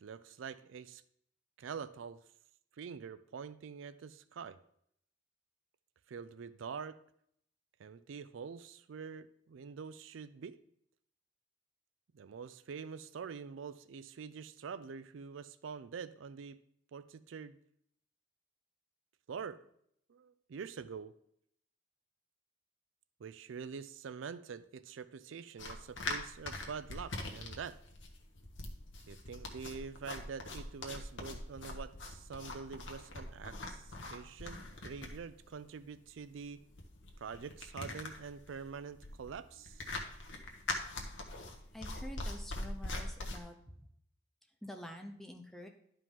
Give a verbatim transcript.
Looks like a skeletal finger pointing at the sky, filled with dark, empty holes where windows should be. The most famous story involves a Swedish traveler who was found dead on the forty-third floor years ago, which really cemented its reputation as a place of bad luck and death. Do you think the fact that it was built on what some believe was an ancient graveyard contribute to the project's sudden and permanent collapse? I've heard those rumors about the land being cursed,